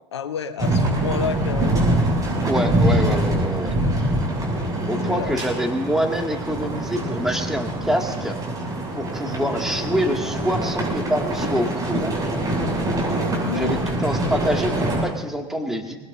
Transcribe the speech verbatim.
Ah ouais, à ce point-là, carrément. Ouais, ouais, ouais, ouais, ouais, ouais. Au point que j'avais moi-même économisé pour m'acheter un casque pour pouvoir jouer le soir sans que mes parents soient au courant. J'avais tout un stratagème pour pas qu'ils entendent les vidéos.